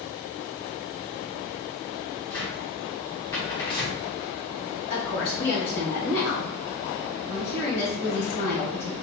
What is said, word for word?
Of course, we understand that. Now, on hearing this, Lizzie smiled.